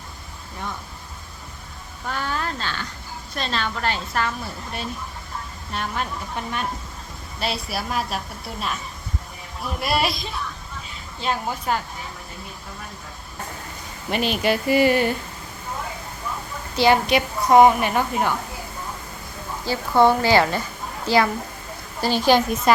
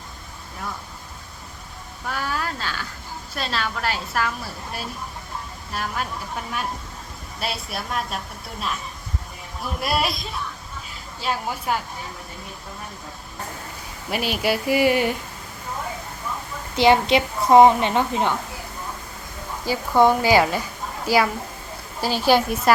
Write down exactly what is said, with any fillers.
เนาะป้าหนาใส่นาบ่ได้สามมื้อเด้นี่นามันกับปันมันได้เสือมาจากประตูหนาลงเลยย่างมดสักมื้อนี้ก็คือเตรียมเก็บของเนี่ยเนาะพี่น้องเก็บของแล้วเลยเตรียมตัวนี้เครื่องศีรษะ